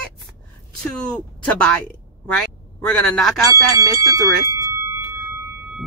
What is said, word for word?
to, to buy it, right? We're going to knock out that myth of thrift.